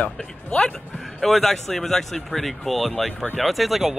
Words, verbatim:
What? It was actually, it was actually pretty cool and like quirky. I would say it's like a